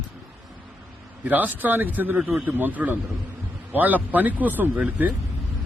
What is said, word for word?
ఈ రాష్ట్రానికి చెందినటువంటి మంత్రులందరూ వాళ్ల పని కోసం వెళితే